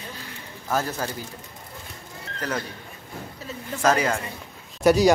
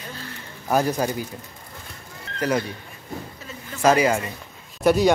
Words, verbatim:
आ जाओ सारे पीछे। चलो जी, सारे आ गए। अच्छा जी